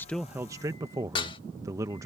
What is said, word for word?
still held straight before her the little